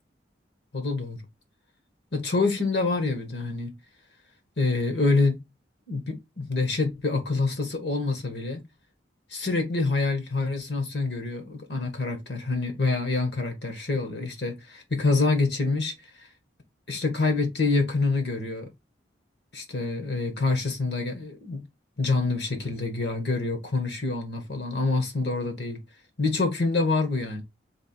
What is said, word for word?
O da doğru. Ya çoğu filmde var ya bir de hani e, öyle bir, dehşet bir akıl hastası olmasa bile sürekli hayal, halüsinasyon görüyor ana karakter hani veya yan karakter şey oluyor işte bir kaza geçirmiş işte kaybettiği yakınını görüyor işte e, karşısında ge- canlı bir şekilde güya görüyor konuşuyor onunla falan ama aslında orada değil. Birçok filmde var bu yani.